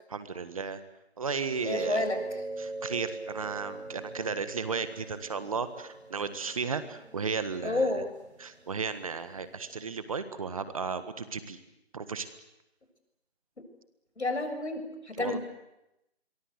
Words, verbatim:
الحمد لله. والله ايه احوالك؟ بخير. انا انا كده لقيت لي هوايه جديده ان شاء الله، ناوي ادوس فيها، وهي ال... اوه. وهي ان اشتري لي بايك وهبقى موتو جي بي بروفيشنال. يا لهوي، والله هتعمل